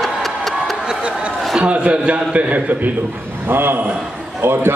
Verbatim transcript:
हाँ सर, जानते हैं सभी लोग। हाँ, और